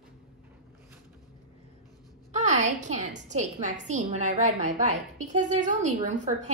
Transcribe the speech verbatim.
I can't take Maxine when I ride my bike because there's only room for